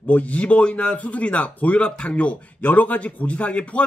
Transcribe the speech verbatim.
뭐 입원이나 수술이나 고혈압, 당뇨 여러 가지 고지사항에 포함